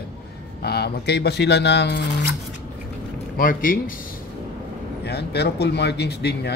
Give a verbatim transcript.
Uh, magkaiba sila ng markings. Yan, pero full markings din yan.